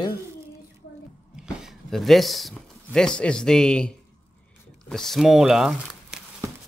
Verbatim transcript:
So this this is the the smaller